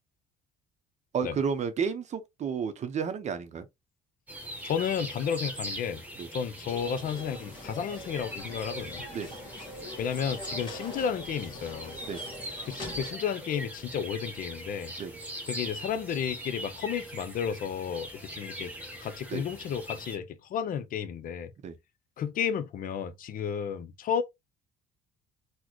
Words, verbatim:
어, 네. 그러면 게임 속도 존재하는 게 아닌가요? 저는 반대로 생각하는 게, 네. 전 저가 사는 세상이 좀 가상세계라고 생각을 하거든요. 네. 왜냐면 지금 심즈라는 게임이 있어요. 네. 그, 그 심즈라는 게임이 진짜 오래된 게임인데, 네. 그게 이제 사람들이끼리 막 커뮤니티 만들어서 이렇게 좀 이렇게 같이 네. 공동체로 같이 이렇게 커가는 게임인데, 네. 그 게임을 보면 지금 처음